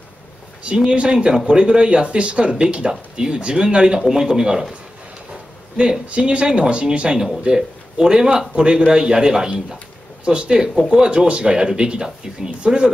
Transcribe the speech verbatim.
新入社員っていうのはこれぐらいやってしかるべきだっていう自分なりの思い込みがあるわけです。で新入社員の方は新入社員の方で俺はこれぐらいやればいいんだ、そしてここは上司がやるべきだっていうふうにそれぞれ